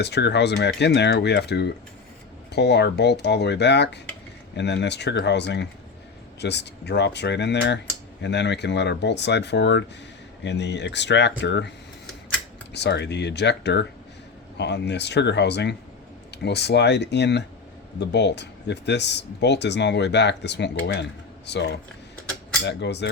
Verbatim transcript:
This trigger housing back in there, we have to pull our bolt all the way back, and then this trigger housing just drops right in there, and then we can let our bolt slide forward, and the extractor, sorry, the ejector on this trigger housing will slide in the bolt. If this bolt isn't all the way back, this won't go in. So that goes there.